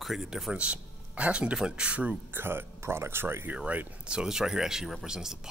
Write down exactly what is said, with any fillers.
create a difference. I have some different True Cut products right here, right? So this right here actually represents the